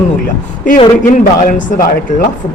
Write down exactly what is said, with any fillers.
ഒന്നുമില്ല. ഈ ഒരു ഇൻബാലൻസ്ഡ് ആയിട്ടുള്ള ഫുഡ്